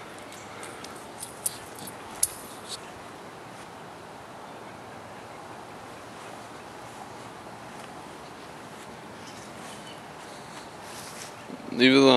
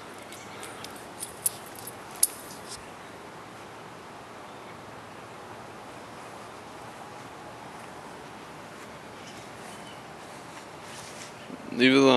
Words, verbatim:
Even though